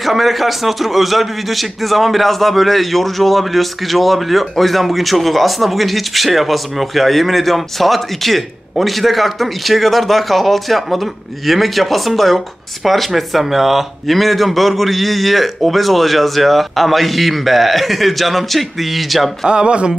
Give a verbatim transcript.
Kamera karşısına oturup özel bir video çektiğin zaman biraz daha böyle yorucu olabiliyor, sıkıcı olabiliyor. O yüzden bugün çok yok. Aslında bugün hiçbir şey yapasım yok ya. Yemin ediyorum saat iki. on ikide kalktım. ikiye kadar daha kahvaltı yapmadım. Yemek yapasım da yok. Sipariş mi etsem ya? Yemin ediyorum burger yiye yiye obez olacağız ya. Ama yiyeyim be. Canım çekti, yiyeceğim. Aa bakın